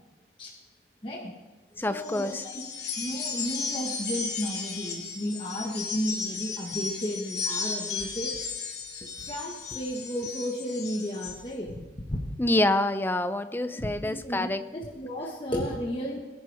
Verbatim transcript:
right? Of So, course. no use of this nowadays. We are getting very updated. We are updated from Facebook, social media, right? Yeah, yeah, what you said is If correct. it was a real